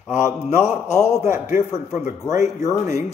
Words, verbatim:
Uh, not all that different from the great yearnings